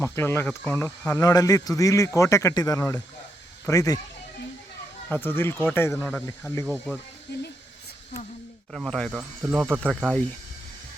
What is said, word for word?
ಮಕ್ಕಳೆಲ್ಲ ಕತ್ಕೊಂಡು. ಅಲ್ಲಿ ನೋಡಲ್ಲಿ ತುದೀಲಿ ಕೋಟೆ ಕಟ್ಟಿದ್ದಾರೆ ನೋಡಿ ಪ್ರೀತಿ, ಆ ತುದೀಲಿ ಕೋಟೆ ಇದೆ ನೋಡಲ್ಲಿ, ಅಲ್ಲಿಗೆ ಹೋಗ್ಬೋದು. ಮರ ಇದು ಬಿಲ್ವಪತ್ರ ಕಾಯಿ